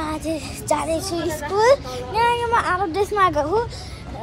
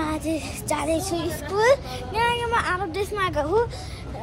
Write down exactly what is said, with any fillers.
आज जाँदैछु स्कुल। यहाँ म आउट ड्रेसमा गएको